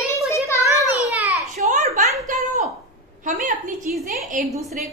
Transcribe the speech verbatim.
मुझे कहाँ नहीं है। शोर बंद करो, हमें अपनी चीजें एक दूसरे